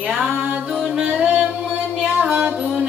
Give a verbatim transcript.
यादून